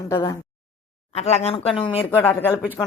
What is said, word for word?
ఉంటుందండి. అట్లా కనుక్కొని మీరు కూడా అటు కల్పించుకుంటారు.